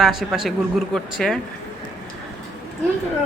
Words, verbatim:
আশেপাশে ঘুরঘুর করছে।